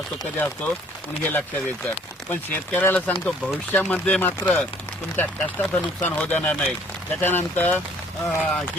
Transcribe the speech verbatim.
असतो कधी असतो म्हणून हे लक्षात द्यायचं. पण शेतकऱ्याला सांगतो भविष्यामध्ये मात्र तुमच्या कष्टाचं नुकसान होऊ देणार नाही. त्याच्यानंतर